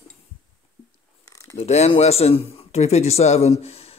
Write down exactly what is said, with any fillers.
The Dan Wesson three fifty-seven